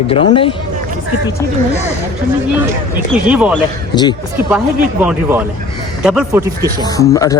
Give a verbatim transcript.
Ground है इसके पीछे जो है एक्चुअली ये एक तो ये वॉल है जी, इसके बाहर भी एक बाउंड्री वॉल है, डबल फोर्टिफिकेशन। अच्छा,